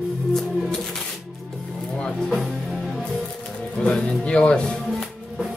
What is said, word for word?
Вот. Никуда не делась.